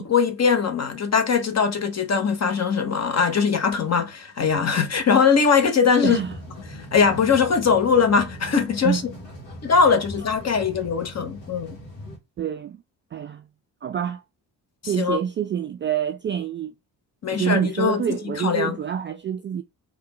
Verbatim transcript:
过一遍了嘛，就大概知道这个阶段会发生什么啊，就是牙疼嘛，哎呀，然后另外一个阶段是，哎呀，不就是会走路了吗？就是知道了，就是大概一个流程。嗯，对，哎呀，好吧，谢谢行，谢谢你的建议，我觉得没事儿，你你说的对，就自己我一考量。个主要还是自己